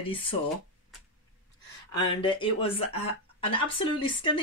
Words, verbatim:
so, and it was uh, an absolutely stunning